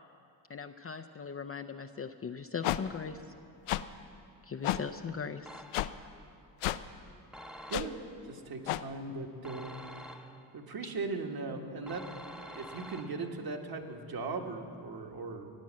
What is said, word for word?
And I'm constantly reminding myself, give yourself some grace. Give yourself some grace. Just takes time, but uh, we appreciate it. And, uh, and that, if you can get into that type of job or, or, or